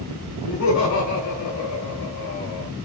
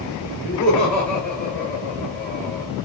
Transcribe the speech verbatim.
(no speech)